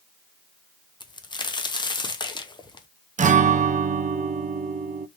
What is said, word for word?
(no speech)